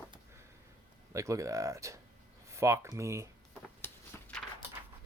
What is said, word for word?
Like, look at that. Fuck me.